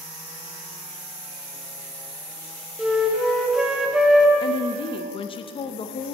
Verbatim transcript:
And indeed, when she told the whole